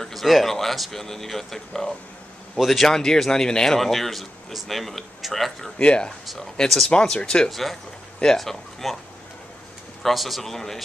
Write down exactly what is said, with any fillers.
Because they're yeah. up in Alaska, and then you got to think about. Well, the John Deere is not even an animal. John Deere is, a, is the name of a tractor. Yeah. So. And it's a sponsor too. Exactly. Yeah. So come on. Process of elimination.